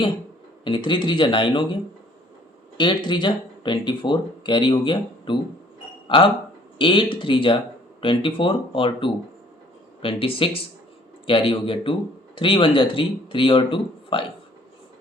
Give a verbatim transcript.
ठीक है, यानी थ्री थ्री जा नाइन हो गया, एट थ्री जा ट्वेंटी फोर, कैरी हो गया टू। अब एट थ्री जा ट्वेंटी फोर और टू ट्वेंटी सिक्स, कैरी हो गया टू। थ्री वन जा थ्री, थ्री और टू फाइव।